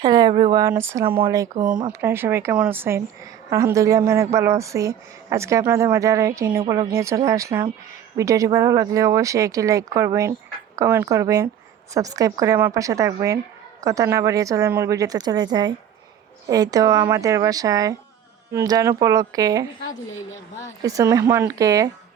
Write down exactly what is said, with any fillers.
Hello everyone, আসসালামু আলাইকুম। আপনারা সবাই কেমন আছেন? আলহামদুলিল্লাহ আমি অনেক ভালো আছি। আজকে আপনাদের মাঝে আরও একটি নিউ ব্লগ নিয়ে চলে আসলাম। ভিডিওটি ভালো লাগলে অবশ্যই একটি লাইক করবেন, কমেন্ট করবেন, সাবস্ক্রাইব করে আমার পাশে থাকবেন। কথা না বাড়িয়ে চলে মূল ভিডিওতে চলে যায়। এই তো আমাদের বাসায় রমজান উপলক্ষে কিছু মেহমানকে